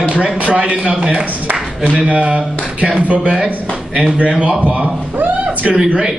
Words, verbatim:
Brent Trident up next, and then uh, Captain Footbags and Grandma Pa. It's gonna be great.